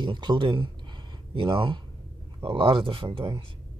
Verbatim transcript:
including, you know, a lot of different things.